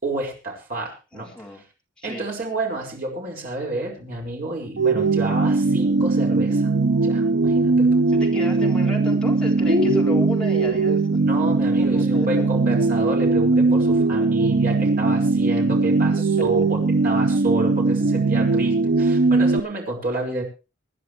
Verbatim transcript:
o estafar, ¿no? Uh-huh. Sí. Entonces, bueno, así yo comencé a beber, mi amigo, y bueno, llevaba cinco cervezas. Ya, imagínate tú. ¿Sí te quedaste muy rato entonces? Creí que solo una y adiós. No, mi amigo, yo soy un buen conversador. Le pregunté por su familia, qué estaba haciendo, qué pasó, por qué estaba solo, por qué se sentía triste. Bueno, ese hombre me contó la vida